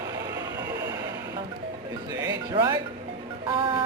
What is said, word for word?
Is the age right? Uh.